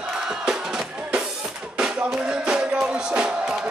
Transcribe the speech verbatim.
(no speech)